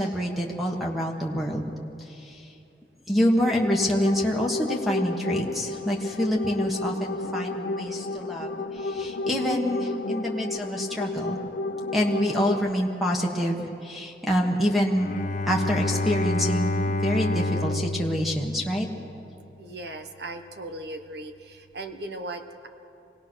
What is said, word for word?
celebrated all around the world. Humor and resilience are also defining traits, like Filipinos often find ways to love, even in the midst of a struggle. And we all remain positive, um, even after experiencing very difficult situations, right? Yes, I totally agree. And you know what?